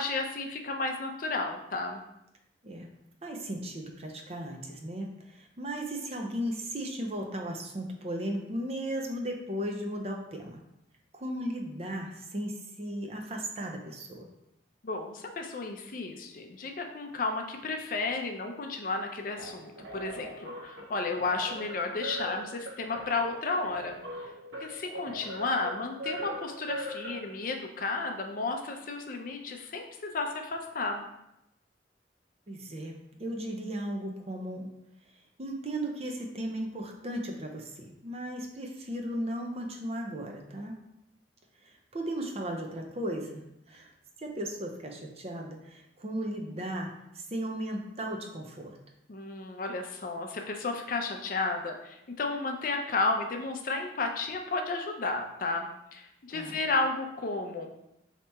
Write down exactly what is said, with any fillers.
assim fica mais natural, tá? É, faz sentido praticar antes, né? Mas e se alguém insiste em voltar ao assunto polêmico mesmo depois de mudar o tema? Como lidar sem se afastar da pessoa? Bom, se a pessoa insiste, diga com calma que prefere não continuar naquele assunto. Por exemplo, olha, eu acho melhor deixarmos esse tema para outra hora. Porque se continuar, manter uma postura firme e educada mostra seus limites sem precisar se afastar. Pois é, eu diria algo como: entendo que esse tema é importante para você, mas prefiro não continuar agora, tá? Podemos falar de outra coisa? Se a pessoa ficar chateada, como lidar sem aumentar o desconforto? Hum, olha só, se a pessoa ficar chateada, então manter a calma e demonstrar empatia pode ajudar, tá? Dizer Ah, algo como: